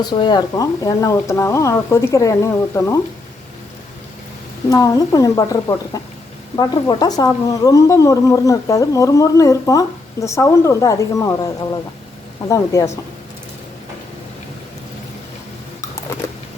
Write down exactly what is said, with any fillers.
சுவையாக இருக்கும். எண்ணெய் ஊற்றினாலும் கொதிக்கிற எண்ணெயை ஊற்றணும். நான் வந்து கொஞ்சம் பட்டர் போட்டிருக்கேன். பட்டர் போட்டால் சாப்பிடும். ரொம்ப மொறுமொறுன்னு இருக்காது, மொறுமொறுன்னு இருக்கும். இந்த சவுண்டு வந்து அதிகமாக வராது, அவ்வளோதான். அதுதான் வித்தியாசம்.